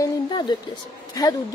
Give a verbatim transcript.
Linda a deux pièces.